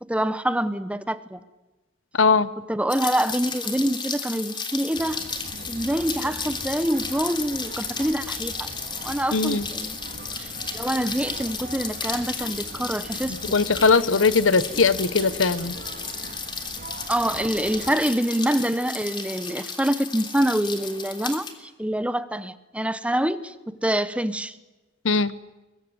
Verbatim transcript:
كنت بقى محرجة من الدكاترة. اه. كنت بقولها بقى بيني وبينهم كده، كانوا يبصوا لي ايه ده، ازاي انت عارفة ازاي وبرافو، وكان فاكرني دحيحة. وانا اصلا امم يعني لو انا زهقت من كتر ان الكلام ده كان بيتكرر، حفظته. كنت خلاص اوريدي درستيه قبل كده فعلا. اه ال- الفرق بين المادة اللي أنا- اللي اللي اختلفت من ثانوي للجامعة اللغة التانية. يعني أنا في ثانوي كنت فرنش، امم